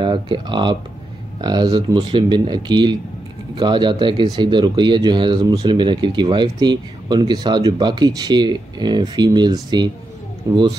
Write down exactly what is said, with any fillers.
कि आप हज़रत मुस्लिम बिन अकील, कहा जाता है कि सैयदा रुकैया जो है हज़रत मुस्लिम बिन अकील की वाइफ थी और उनके साथ जो बाकी छः फ़ीमेल्स थी वो